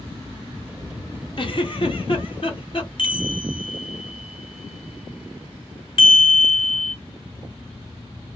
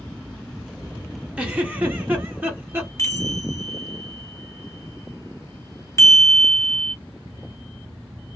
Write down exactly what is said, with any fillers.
(no speech)